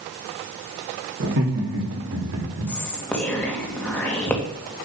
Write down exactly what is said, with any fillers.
Student read.